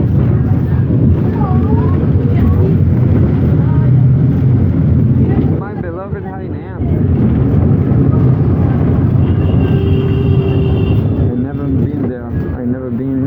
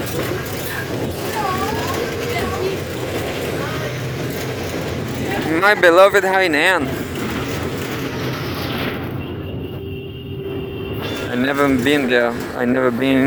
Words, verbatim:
My beloved Hainan. I never been there. I never been